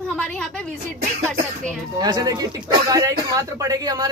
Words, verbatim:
हमारे यहाँ पे विजिट भी कर सकते हैं। ऐसे देखिए टिकटॉक आ जाएगी, मात्र पड़ेगी हमारे